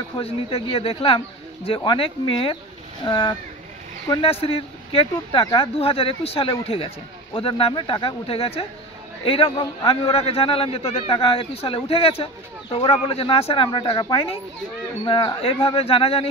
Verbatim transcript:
খোঁজ নিতে গিয়ে দেখলাম যে অনেক মেয়ের কন্যাশ্রীর কেটুর টাকা দু হাজার একুশ সালে উঠে গেছে, ওদের নামে টাকা উঠে গেছে। এইরকম আমি ওরাকে জানালাম যে তোদের টাকা একুশ সালে উঠে গেছে, তো ওরা বলে যে না স্যার আমরা টাকা পাইনি। এইভাবে জানাজানি